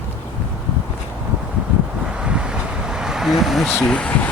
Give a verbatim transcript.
I see.